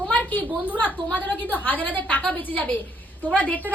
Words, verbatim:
তোমার কি বন্ধুরা, তোমাদেরও কিন্তু হাজার হাজার টাকা বেঁচে যাবে। তোমরা দেখতে